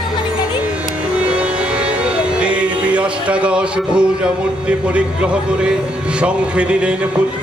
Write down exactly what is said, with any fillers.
দেবী অষ্টাদশ ভুজা মূর্তি পরিগ্রহ করে শঙ্খে দিলেন পুত্র